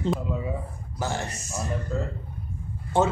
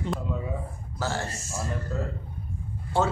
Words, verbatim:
बस और